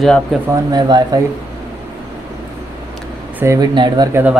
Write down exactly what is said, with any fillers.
जो आपके फ़ोन में वाईफाई से भी नेटवर्क है तो